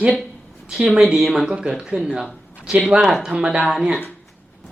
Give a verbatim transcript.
คิดที่ไม่ดีมันก็เกิดขึ้นครับคิดว่าธรรมดาเนี่ย